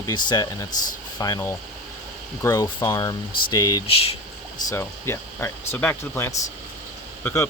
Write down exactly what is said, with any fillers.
be set in its final grow farm stage. So yeah, all right, so back to the plants. Bacopa